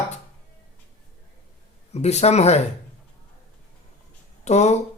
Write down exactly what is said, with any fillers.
विषम है तो